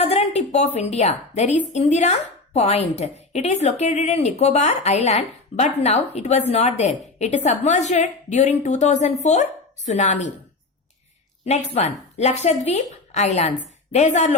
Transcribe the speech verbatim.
Southern tip of India, there is Indira Point. It is located in Nicobar Island, but now it was not there. It is submerged during two thousand four tsunami. Next one, Lakshadweep Islands. These are